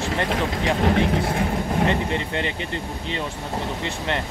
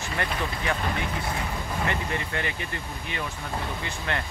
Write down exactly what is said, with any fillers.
με την τοπική αυτοδιοίκηση, με την περιφέρεια και το Υπουργείο, ώστε να αντιμετωπίσουμε